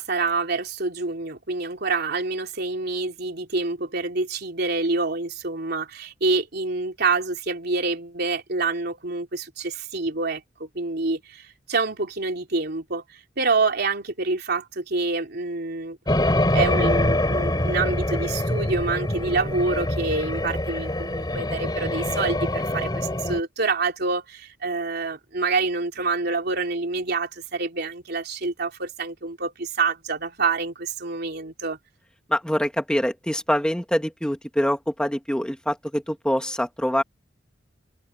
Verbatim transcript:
sarà verso giugno, quindi ancora almeno sei mesi di tempo per decidere li ho insomma, e in caso si avvierebbe l'anno comunque successivo, ecco, quindi c'è un pochino di tempo. Però è anche per il fatto che, mhmm, è un un ambito di studio, ma anche di lavoro che in parte mi comunque darebbero dei soldi per fare questo dottorato, ehm, magari non trovando lavoro nell'immediato sarebbe anche la scelta forse anche un po' più saggia da fare in questo momento. Ma vorrei capire, ti spaventa di più, ti preoccupa di più il fatto che tu possa trova